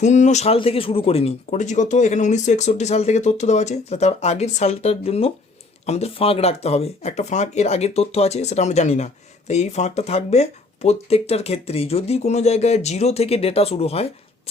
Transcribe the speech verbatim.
শূন্য সাল থেকে শুরু করিনি, করেছি কত, এখানে উনিশশো একষট্টি সাল থেকে তথ্য দেওয়া আছে, তার আগের সালটার জন্য আমাদের ফাঁক রাখতে হবে। একটা ফাঁক এর আগের তথ্য আছে সেটা আমরা জানি না, তাই এই ফাঁকটা থাকবে প্রত্যেকটার ক্ষেত্রেই। যদি কোনো জায়গায় জিরো থেকে ডেটা শুরু হয়